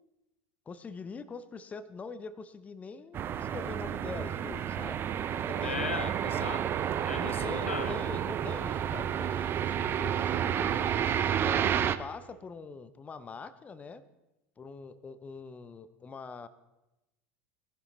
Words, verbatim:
Conseguiria, quantos por cento não iria conseguir nem escrever o nome dela? É, exato. É isso, cara. Passa por, um, por uma máquina, né? Por um, um, uma,